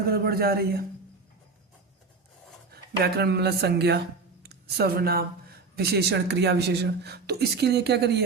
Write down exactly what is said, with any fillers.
गड़बड़ जा रही है। व्याकरण मतलब संज्ञा, सर्वनाम, विशेषण, क्रिया विशेषण। तो इसके लिए क्या करिए,